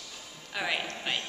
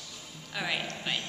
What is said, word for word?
All right, bye.